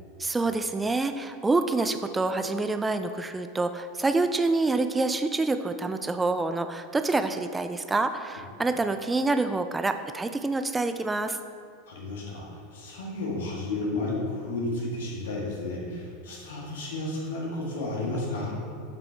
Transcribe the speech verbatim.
そうですね。大きな仕事を始める前の工夫と、作業中にやる気や集中力を保つ方法のどちらが知りたいですか？あなたの気になる方から具体的にお伝えできます。わかりました。作業を始める前の工夫について知りたいですね。スタートしやすくなるコツはありますか？